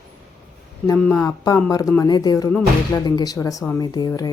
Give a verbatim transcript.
ನಮ್ಮ ಅಪ್ಪ ಅಮ್ಮರದು ಮನೆ ದೇವರು ಮೈರ್ಲಲಿಂಗೇಶ್ವರ ಸ್ವಾಮಿ ದೇವರೇ.